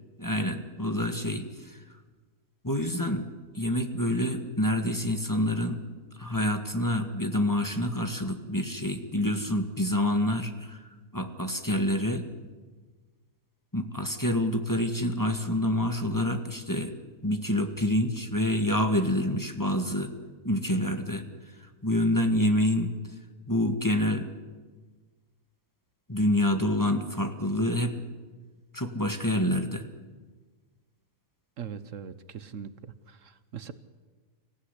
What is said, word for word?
Aynen. O da şey. O yüzden yemek böyle neredeyse insanların hayatına ya da maaşına karşılık bir şey. Biliyorsun bir zamanlar askerlere asker oldukları için ay sonunda maaş olarak işte bir kilo pirinç ve yağ verilirmiş bazı ülkelerde. Bu yönden yemeğin bu genel dünyada olan farklılığı hep çok başka yerlerde. Evet, evet, kesinlikle. Mesela